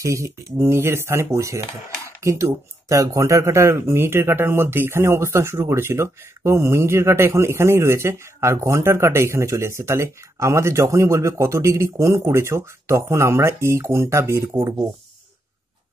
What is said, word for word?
সেই নিজের স্থানে পৌঁছে গেছে। কিন্তু তার ঘন্টার কাঁটার মিনিটের কাঁটার মধ্যে এখানে অবস্থান শুরু করেছিল এবং মিনিটের কাঁটা এখন এখানেই রয়েছে আর ঘন্টার কাঁটা এখানে চলে এসেছে। তাহলে আমাদের যখনই বলবে কত ডিগ্রি কোণ করেছো তখন আমরা এই কোণটা বের করব।